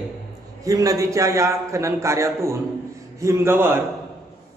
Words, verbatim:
हिमनदीच्या या खनन कार्यातून हिमगवर